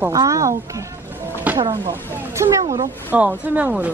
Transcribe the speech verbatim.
아, 오케이. 저런 거. 투명으로? 어, 투명으로.